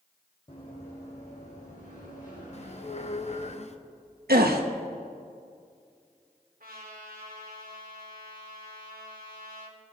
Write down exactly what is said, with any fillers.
(no speech)